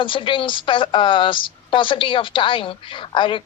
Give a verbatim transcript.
Considering sp- uh, paucity of time, I